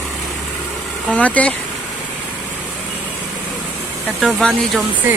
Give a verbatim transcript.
কমাতে এত পানি জমছে।